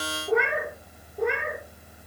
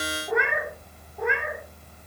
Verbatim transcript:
(no speech)